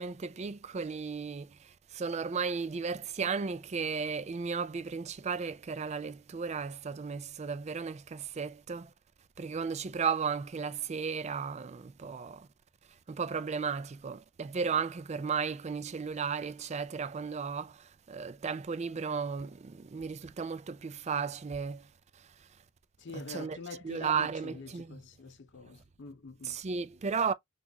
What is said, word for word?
veramente piccoli. Sono ormai diversi anni che il mio hobby principale, che era la lettura, è stato messo davvero nel cassetto, perché quando ci provo anche la sera è un po', un po' problematico. È vero anche che ormai con i cellulari, eccetera, quando ho eh, tempo libero mm, mi risulta molto più facile Sì, è vero, accendere ti il metti là e cellulare, leggi, leggi mettermi... qualsiasi cosa. Mm, mm, mm. Sì, però